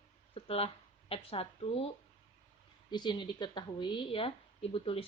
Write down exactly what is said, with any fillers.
setelah F satu di sini diketahui ya, Ibu tulis